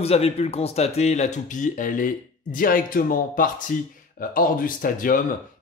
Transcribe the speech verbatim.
Vous avez pu le constater, la toupie, elle est directement partie hors du stadium.